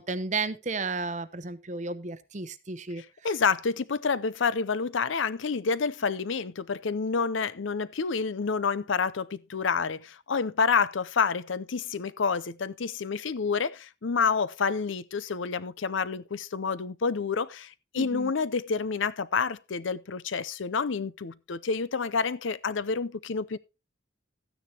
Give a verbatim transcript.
Tendente a per esempio gli hobby artistici. Esatto, e ti potrebbe far rivalutare anche l'idea del fallimento, perché non è non è più il: "Non ho imparato a pitturare", ho imparato a fare tantissime cose, tantissime figure, ma ho fallito, se vogliamo chiamarlo in questo modo un po' duro, in Mh-mh. una determinata parte del processo e non in tutto. Ti aiuta magari anche ad avere un pochino più